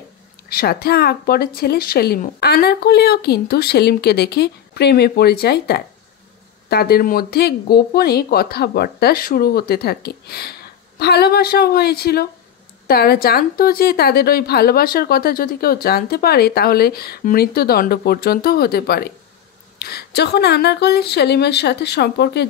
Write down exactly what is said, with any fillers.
সাথে আকবরের ছেলে সেলিমও। আনারকলিও কিন্তু সেলিমকে দেখে প্রেমে পড়ে যায় তার। তাদের মধ্যে গোপনে কথাবার্তা শুরু হতে থাকে, ভালোবাসাও হয়েছিল। তারা জানতো যে তাদের ওই ভালোবাসার কথা যদি কেউ জানতে পারে তাহলে মৃত্যুদণ্ড পর্যন্ত হতে পারে। যখন আনারকলি সেলিমের সাথে সম্পর্কে